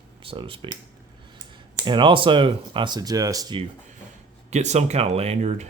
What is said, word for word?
so to speak. And also, I suggest you get some kind of lanyard